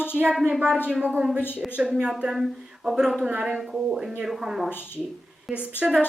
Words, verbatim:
jak najbardziej mogą być przedmiotem obrotu na rynku nieruchomości. Sprzedaż